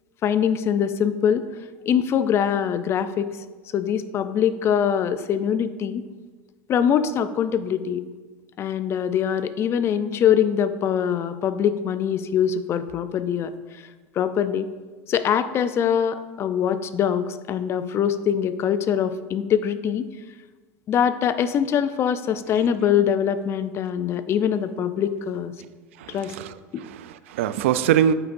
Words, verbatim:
findings in the simple infographics. So these public uh, seniority promotes the accountability, and uh, they are even ensuring the pu- public money is used for properly or properly. So act as a, a watchdogs and uh, fostering a culture of integrity that uh, essential for sustainable development and uh, even in the public uh, trust. Yeah, fostering